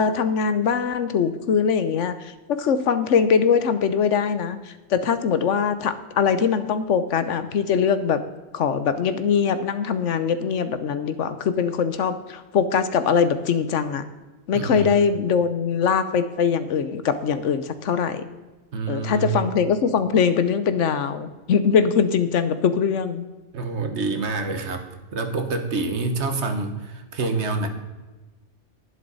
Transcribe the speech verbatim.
ทำงานบ้านถูพื้นอะไรอย่างเงี้ยก็คือฟังเพลงไปด้วยทำไปด้วยได้นะแต่ถ้าสมมติว่าถ้าอะไรที่มันต้องโฟกัสอ่ะพี่จะเลือกแบบขอแบบเงียบๆนั่งทำงานเงียบๆแบบนั้นดีกว่าคือเป็นคนชอบโฟกัสกับอะไรแบบจริงจังอ่ะไม่อืค่อยได้มโดนลากไปไปอย่างอื่นกับอย่างอื่นสักเท่าไหร่อืเออถ้าจะฟังเพลงก็มคือฟังเพลงเป็นเรื่องเป็นราวเป็นคนจริงจังกับทุกเรื่อง โอ้โหดีมากเลยครับแล้วปกตินี่ชอบฟังเพลงแนวไหน